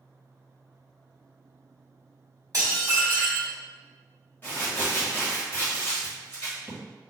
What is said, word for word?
(no speech)